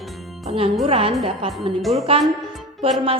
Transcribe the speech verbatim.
Pengangguran dapat menimbulkan permasalahan